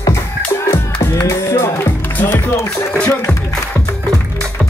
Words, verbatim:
Yeah. Jump.